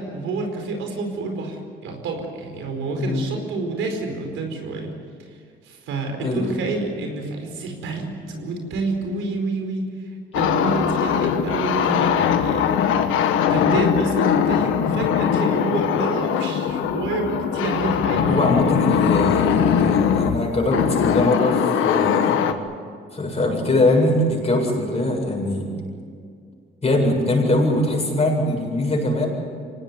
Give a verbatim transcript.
وهو الكافيه اصلا فوق البحر يعتبر، يعني هو واخد الشط وداخل قدام شويه. فانت حلو. متخيل ان في عز البرد والتلج وي وي وي القعدة دي هيبقى انت يعني بردان اصلا التلج، وفجأة تلاقي هو بقى وش ميه بتطير عليك. هو عامة ال- ال- أنا جربت اسكندرية مرة في في في قبل كده، يعني الجو في اسكندرية يعني جامد جامد أوي، وتحس بقى إن الميزة كمان